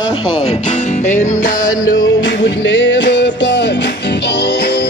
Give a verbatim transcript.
And I know we would never part.